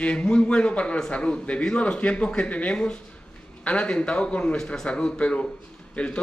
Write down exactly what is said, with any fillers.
que es muy bueno para la salud. Debido a los tiempos que tenemos, han atentado con nuestra salud, pero el